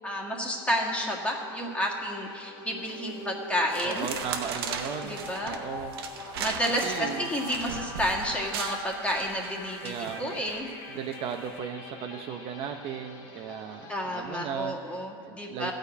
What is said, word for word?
Ah, masustansya ba yung aking bibilhing pagkain? Oo, tama rin naman. 'Di ba? Oo. Madalas kasi Kasi hindi masustansya yung mga pagkain na binibili Kaya ko, nga. eh. Delikado pa 'yan sa kalusugan natin kaya alam mo Tama, na, oo, 'di ba? like